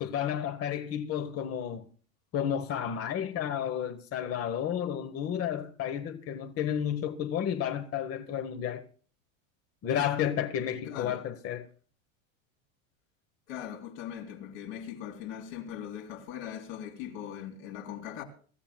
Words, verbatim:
pues van a pasar equipos como, como Jamaica o El Salvador, Honduras, países que no tienen mucho fútbol y van a estar dentro del Mundial, gracias a que México claro. va a tercer. Claro, justamente, porque México al final siempre los deja fuera a esos equipos en, en la CONCACAF.